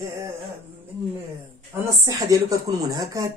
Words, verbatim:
ان الصحه ديالو كتكون منهكه،